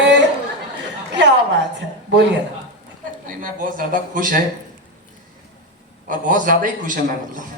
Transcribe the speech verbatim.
क्या बात है, बोलिए ना। नहीं, मैं बहुत ज्यादा खुश है और बहुत ज्यादा ही खुश है मैं, मतलब